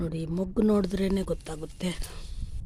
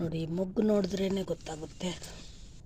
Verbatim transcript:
ನೋಡಿ, ಮೊಗ್ಗು ನೋಡಿದ್ರೇ ಗೊತ್ತಾಗುತ್ತೆ.